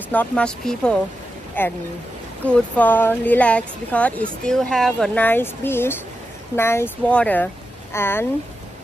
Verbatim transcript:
Not much people and good for relax because it still have a nice beach, nice water, and